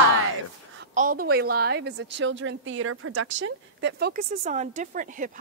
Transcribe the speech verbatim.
All the Way Live is a children's theater production that focuses on different hip-hop